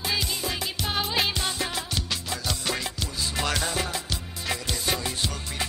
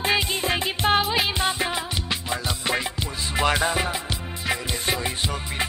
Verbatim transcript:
regi regi pawoi maka malapoi uswadala cere soi sopi